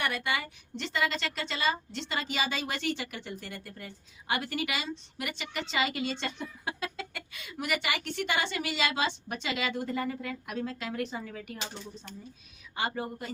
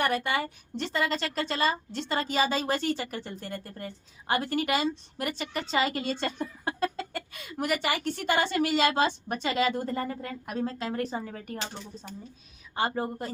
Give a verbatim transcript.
रहता है। जिस तरह का चक्कर चला, जिस तरह की याद आई वैसे ही चक्कर चलते रहते फ्रेंड्स। अब इतनी टाइम मेरे चक्कर चाय के लिए चल रहा है। मुझे चाय किसी तरह से मिल जाए बस। बच्चा गया दूध लाने फ्रेंड। अभी मैं कैमरे के सामने बैठी हूँ आप लोगों के सामने, आप लोगों का